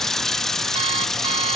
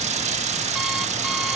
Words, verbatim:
(no speech)